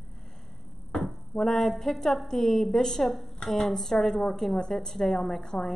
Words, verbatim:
When I picked up the Bishop and started working with it today on my client,